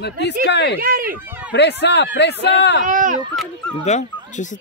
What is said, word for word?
Натискай! Преса, преса! Да? Че се